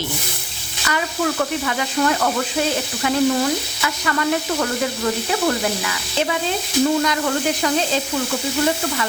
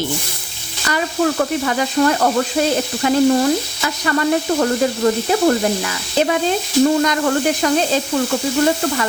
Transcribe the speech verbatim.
আর ফুলকপি ভাজার সময় অবশ্যই একটুখানি নুন আর সামান্য একটু হলুদের গুঁড়ো দিতে ভুলবেন না। এবারে নুন আর হলুদের সঙ্গে এই ফুলকপিগুলো একটু ভালো